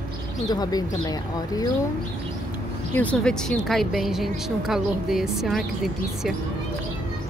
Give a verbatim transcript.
Indo Robinho também é Oreo. E o sorvetinho cai bem, gente, num calor desse. Ai, que delícia.